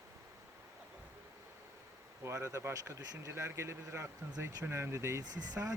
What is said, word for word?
Bu arada başka düşünceler gelebilir aklınıza, hiç önemli değil. Siz sadece